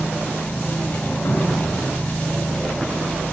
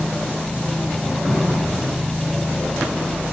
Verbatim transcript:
(no speech)